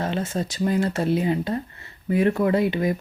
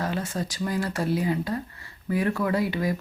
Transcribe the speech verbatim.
చాలా స్వచ్ఛమైన తల్లి అంట. మీరు కూడా ఇటువైపు